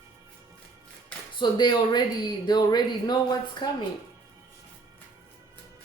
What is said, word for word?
So they already they already know what's coming.